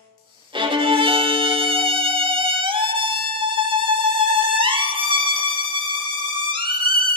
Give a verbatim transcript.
(no speech)